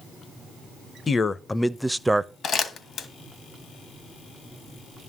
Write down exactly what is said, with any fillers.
Here, amid this dark